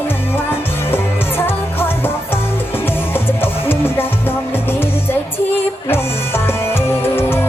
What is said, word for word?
ที่ลงไป